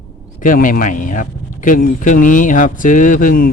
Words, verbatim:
เครื่องใหม่ๆครับเครื่องเครื่องนี้ครับซื้อเพิ่ง